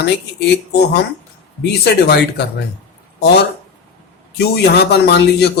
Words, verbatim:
माने कि एक को हम b से डिवाइड कर रहे हैं और q यहाँ पर मान लीजिए